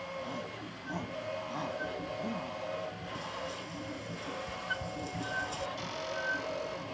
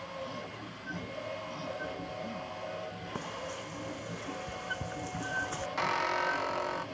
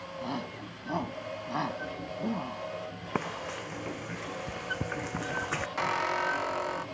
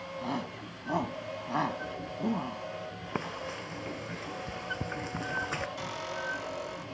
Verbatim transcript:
(no speech)